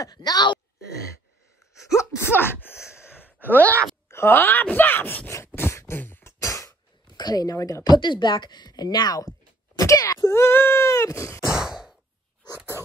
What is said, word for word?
No! Okay, now we're gonna put this back, and now...